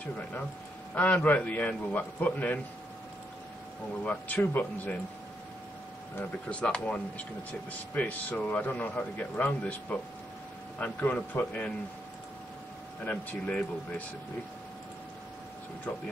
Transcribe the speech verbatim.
two right now. And right at the end we'll whack a button in, or we'll whack two buttons in, uh, because that one is going to take the space. So I don't know how to get around this, but I'm going to put in an empty label basically. So we drop the